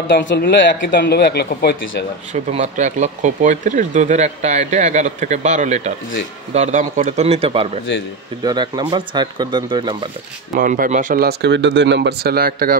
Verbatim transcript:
দাম চলবে একই দাম নেবো এক লক্ষ পঁয়ত্রিশ হাজার শুধুমাত্র এক লক্ষ পঁয়ত্রিশ দুধের একটা আইডিয়া এগারো থেকে বারো লিটার জি দরদাম করে তো নিতে পারবে জি জি ভিডিওর এক নাম্বার সাইড করে দেন দুই নাম্বার দেখেন মোহন ভাই মাশাআল্লাহ আজকে ভিডিও দুই নাম্বার ছেলে একটা